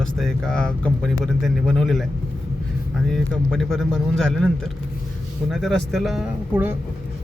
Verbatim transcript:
रस्ता एका कंपनीपर्यंत त्यांनी बनवलेला आहे आणि कंपनीपर्यंत बनवून झाल्यानंतर पुन्हा त्या रस्त्याला पुढं